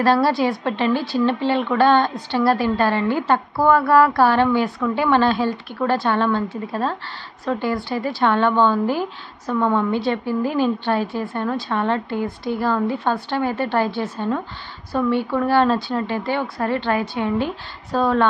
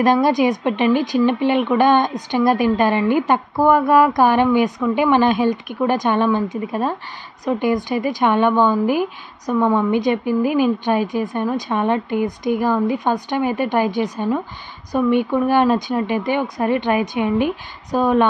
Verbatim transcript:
విధంగా చేసి పెట్టండి, చిన్నపిల్లలు కూడా ఇష్టంగా తింటారండి. తక్కువగా కారం వేసుకుంటే మన హెల్త్కి కూడా చాలా మంచిది కదా. సో టేస్ట్ అయితే చాలా బాగుంది. సో మా మమ్మీ చెప్పింది, నేను ట్రై చేశాను, చాలా టేస్టీగా ఉంది. ఫస్ట్ టైం అయితే ట్రై చేశాను. సో మీకు కూడా నచ్చినట్టయితే ఒకసారి ట్రై చేయండి. సో